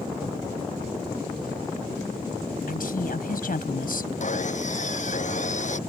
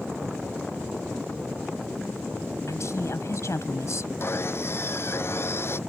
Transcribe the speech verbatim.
Continue up his gentleness.